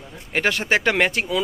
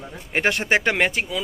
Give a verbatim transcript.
এটার সাথে একটা ম্যাচিং